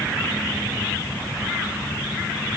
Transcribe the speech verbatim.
(no speech)